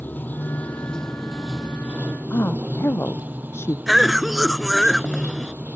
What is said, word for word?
Ah, hello, she